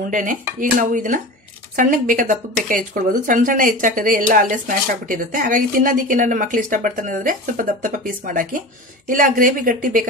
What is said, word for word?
ಉಂಡೆನೆ ಈಗ ನಾವು ಇದನ್ನ ಸಣ್ಣಕ್ಕೆ ಬೇಕಾದ ದಪ್ಪಕ್ಕೆ ಬೇಕಾ ಹೆಚ್ಚಿಕೊಳ್ಬಹುದು. ಸಣ್ಣ ಸಣ್ಣ ಹೆಚ್ಚಾಕಿದ್ರೆ ಎಲ್ಲ ಅಲ್ಲೇ ಸ್ಮ್ಯಾಶ್ ಆಗ್ಬಿಟ್ಟಿರುತ್ತೆ. ಹಾಗಾಗಿ ತಿನ್ನೋದಕ್ಕೆ ಏನಾದ್ರು ಮಕ್ಳು ಇಷ್ಟಪಡ್ತಾನೆ ಅಂದ್ರೆ ಸ್ವಲ್ಪ ದಪ್ಪ ದಪ್ಪ ಪೀಸ್ ಮಾಡಾಕಿ. ಇಲ್ಲ ಗ್ರೇವಿ ಗಟ್ಟಿ ಬೇಕಾ